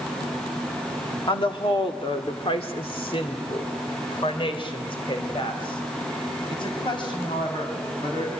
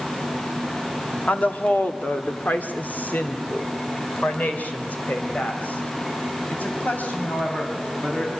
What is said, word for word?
On the whole, though, the price is sinful. Our nations pay fast. It's a question, however, whether